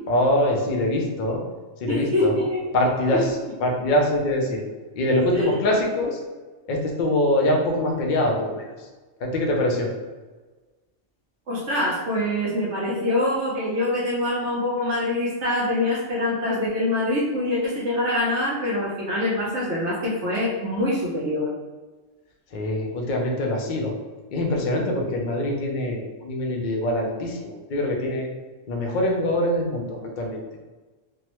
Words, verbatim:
Oh, sì, l'hai visto? Sí, lo he visto. Partidazo, partidazo, hay que decir. Y de los últimos clásicos, este estuvo ya un poco más peleado, por lo menos. ¿A ti qué te pareció? Ostras, pues me pareció que yo que tengo alma un poco madridista tenía esperanzas de que el Madrid pudiese llegar a ganar, pero al final el Barça es verdad que fue muy superior. Sí, últimamente lo ha sido. Y es impresionante porque el Madrid tiene un nivel individual altísimo. Yo creo que tiene los mejores jugadores del mundo actualmente.